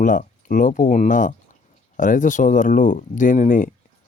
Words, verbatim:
లోపు ఉన్న రైతు సోదరులు దీనిని